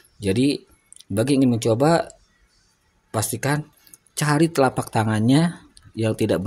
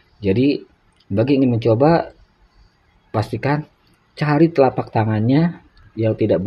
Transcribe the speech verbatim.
Jadi bagi yang ingin mencoba, pastikan cari telapak tangannya yang tidak